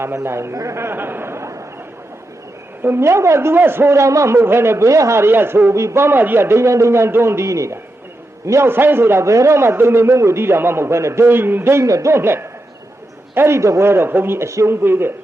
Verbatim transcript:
Amanai. The Miaga do us hold on Mamma Beharia so we Bamaria Dingan and Don Dinida. Miao Science would have very much done the moon with Dida Mamma when a doing, doing a don't let. Eddie the word of homie assumed with it.